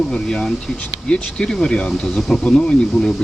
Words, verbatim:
Варіантів є чотири варіанти. Запропоновані були